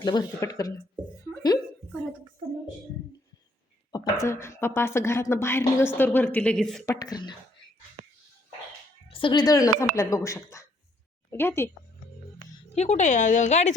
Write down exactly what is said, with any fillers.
भरती पटकन. पप्पाचं पप्पा असं घरातनं बाहेर निघस तर भरती लगेच पटकन. सगळी दळणं संपल्यात बघू शकता. घ्या ती. ही कुठे गाडी